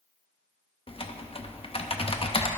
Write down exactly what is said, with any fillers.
(no speech)